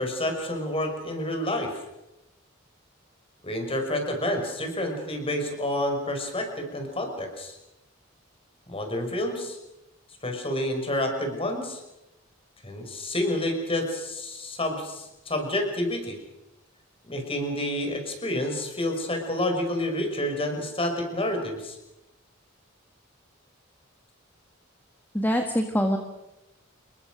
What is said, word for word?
perception work in real life. We interpret events differently based on perspective and context. Modern films, especially interactive ones, can simulate that sub- subjectivity, making the experience feel psychologically richer than static narratives. That psycholo-